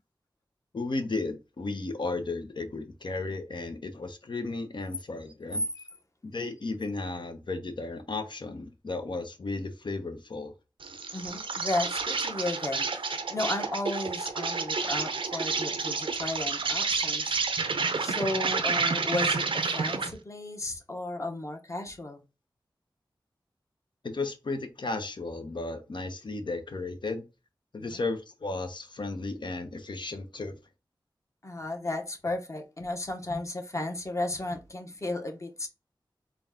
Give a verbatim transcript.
We did. We ordered a green curry and it was creamy and fragrant. They even had vegetarian option that was really flavorful. Mm-hmm. That's good to hear then. You know, I'm always on the lookout for the vegetarian options. So, uh, was it a fancy place or a more casual? It was pretty casual but nicely decorated. The dessert was friendly and efficient too. Ah, that's perfect. You know, sometimes a fancy restaurant can feel a bit